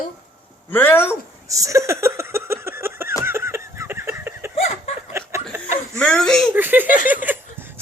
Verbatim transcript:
Move! Movie?